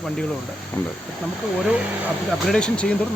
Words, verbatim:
വണ്ടികളും ഉണ്ട്. നമുക്ക് ഓരോ അപ്ഗ്രേഡേഷൻ ചെയ്യുന്നതോറും